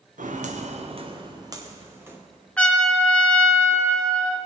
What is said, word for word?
(no speech)